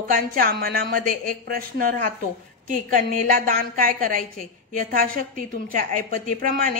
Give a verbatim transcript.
लोकांच्या मनामध्ये एक प्रश्न राहतो की कन्येला दान काय करायचे। यथाशक्ती तुमच्या ऐपतीप्रमाणे